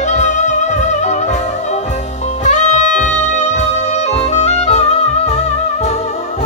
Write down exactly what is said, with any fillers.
(no speech)